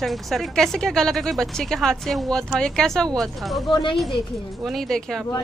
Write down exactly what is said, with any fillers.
Sir कैसे क्या गला का कोई बच्चे के हाथ से हुआ था या कैसा हुआ था? वो, वो नहीं देखे हैं। वो नहीं देखे आप?